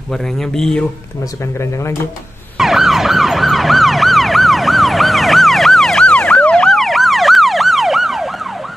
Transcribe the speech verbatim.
warnanya biru. Kita masukkan keranjang lagi.